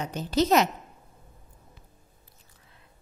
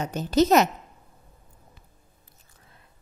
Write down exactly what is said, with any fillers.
जाते हैं। ठीक है,